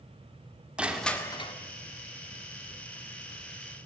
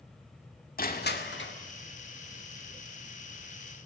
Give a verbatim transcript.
(no speech)